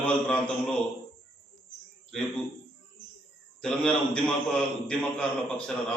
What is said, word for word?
హైదరాబాద్ ప్రాంతంలో రేపు తెలంగాణ ఉద్యమ ఉద్యమకారుల పక్షాన